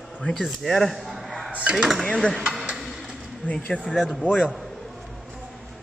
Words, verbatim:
Corrente zero, sem emenda. Correntinha filé do boi, ó.